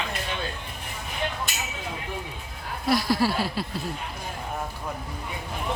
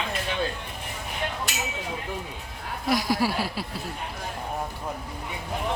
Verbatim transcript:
คน